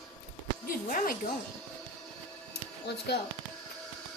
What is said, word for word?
Dude, where am I going? Let's go.